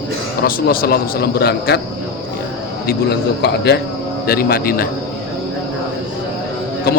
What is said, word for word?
Rasulullah shallallahu alaihi wasallam berangkat ya, di bulan Dzulqa'dah dari Madinah.